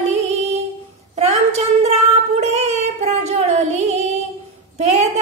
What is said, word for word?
रामचंद्रा पुढे प्रज्वलली भेद